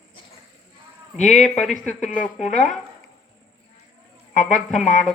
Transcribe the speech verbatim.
ఏ పరిస్థితుల్లో కూడా అబద్ధం ఆడ